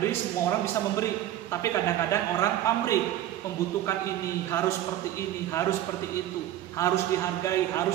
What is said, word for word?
Jadi semua orang bisa memberi, tapi kadang-kadang orang pamrih, membutuhkan ini, harus seperti ini, harus seperti itu, harus dihargai, harus